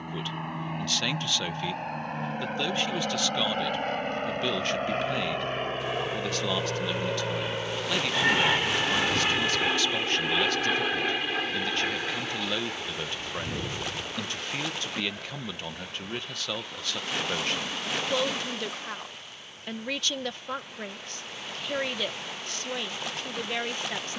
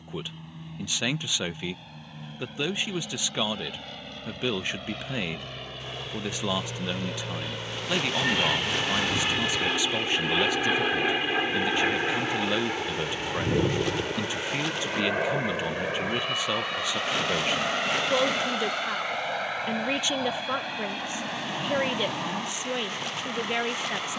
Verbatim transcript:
awkward in saying to Sophie that though she was discarded, her bill should be paid. Will this last and only time? Lady Ongar would find this task of expulsion the less difficult, in that she had come to loathe the devoted friend, and to feel it to be incumbent on her to rid herself of such devotion. Flowed through the crowd, and reaching the front ranks, carried it, swaying, to the very steps